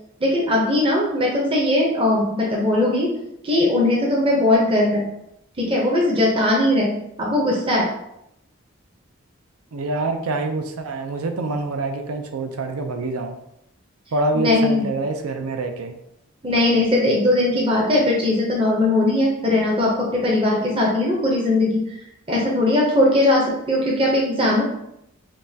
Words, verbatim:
लेकिन अभी ना मैं तुमसे ये अ, मतलब बोलूंगी कि उन्हें तो तुम पे बहुत गर्व है। ठीक है, वो बस जता नहीं रहे, आपको गुस्सा है। यार क्या ही गुस्सा है, मुझे तो मन हो रहा है कि कहीं छोड़ छाड़ के भगी जाऊं। थोड़ा भी अच्छा नहीं नहीं लग रहा है इस घर में रह के। नहीं नहीं, सिर्फ एक दो दिन की बात है, फिर चीजें तो नॉर्मल होनी है। रहना तो आपको अपने परिवार के साथ ही है ना पूरी जिंदगी। ऐसा थोड़ी आप छोड़ के जा सकते हो क्योंकि आप एक एग्जाम